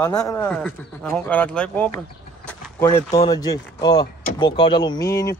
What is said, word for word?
Não, não, não. Nós vamos caralho lá e compra. Cornetona de, ó, bocal de alumínio.